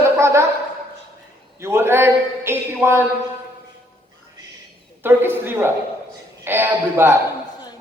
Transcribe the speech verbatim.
the product, you will earn eighty-one Turkish lira. Everybody.